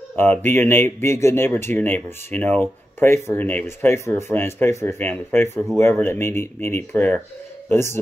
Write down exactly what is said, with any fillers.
Uh, be your na be a good neighbor to your neighbors. You know, pray for your neighbors, pray for your friends, pray for your family, pray for whoever that may need, may need prayer. But this is